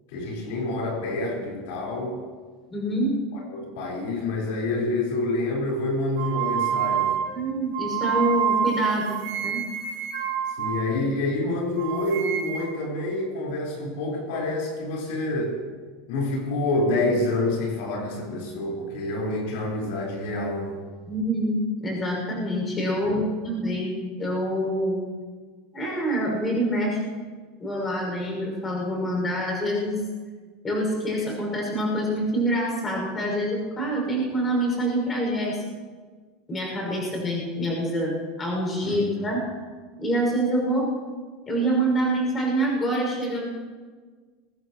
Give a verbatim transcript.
que a gente nem mora perto e tal, Uhum. mora em outro país, mas aí às vezes eu lembro, eu vou e mando uma mensagem. Isso é o cuidado, né? Sim, aí, e aí mando um oi, mando um oi também, conversa um pouco e parece que você não ficou dez anos sem falar com essa pessoa, porque realmente é uma amizade real, né? Uhum. Exatamente, eu também. Eu, é, vira e mexe, vou lá, lembro, falo, vou mandar. Às vezes eu esqueço, acontece uma coisa muito engraçada, que às vezes eu fico, ah, eu tenho que mandar uma mensagem pra Jéssica. Minha cabeça vem me avisando há uns dias, né? Uhum. E às vezes eu vou, eu ia mandar a mensagem agora, chega